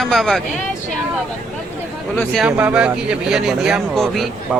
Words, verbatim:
श्याम बाबा की, बोलो श्याम बाबा की। जब भैया ने दिया हमको भी